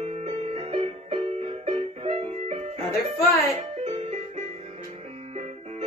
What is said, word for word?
Other foot.